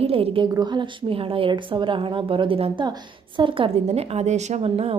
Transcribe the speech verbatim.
ಮಹಿಳೆಯರಿಗೆ ಗೃಹಲಕ್ಷ್ಮಿ ಹಣ ಎರಡು ಸಾವಿರ ಹಣ ಬರೋದಿಲ್ಲ ಅಂತ ಸರ್ಕಾರದಿಂದನೇ ಆದೇಶವನ್ನು